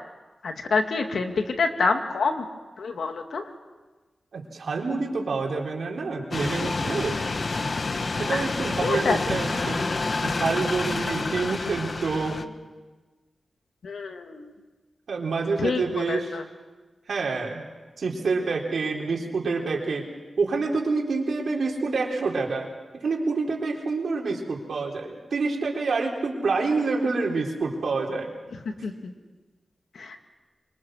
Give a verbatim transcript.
আজকাল কি ট্রেন টিকিটের দাম কম? তুমি বলো তো। আর ঝালমুড়ি তো পাওয়া যাবে না না প্লেনের মধ্যে? সেটা একটু ঠিক সমস্যা আছে। আছে। ঝালমুড়ি, ডিম সেদ্ধ, হুম। আহ, মাঝে ঠিক সাঝে বেশ। বলেছো। হ্যাঁ, চিপসের প্যাকেট, বিস্কুটের প্যাকেট। ওখানে তো তুমি কিনতে যাবে বিস্কুট একশো টাকা, এখানে কুড়ি টাকায় সুন্দর বিস্কুট পাওয়া যায়, তিরিশ টাকায় আরেকটু প্রাইম লেভেলের বিস্কুট পাওয়া যায়।